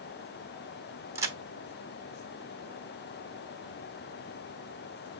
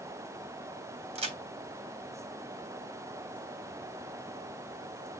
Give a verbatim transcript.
(no speech)